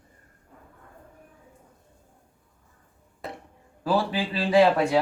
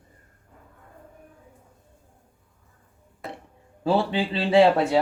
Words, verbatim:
Nohut büyüklüğünde yapacağım.